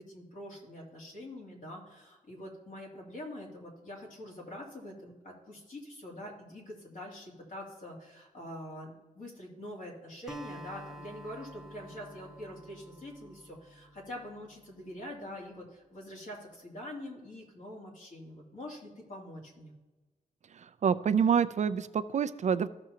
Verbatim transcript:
этими прошлыми отношениями, да. И вот моя проблема- это вот я хочу разобраться в этом, отпустить всё, да, и двигаться дальше, и пытаться, а, выстроить новые отношения, да. Там я не говорю, что прямо щас я вот первого встречного встретил и всё. Хотя бы научиться доверять, да, и вот возвращаться к свиданиям и к новому общению. Вот можешь ли ты помочь мне? А, понимаю твое беспокойство. Да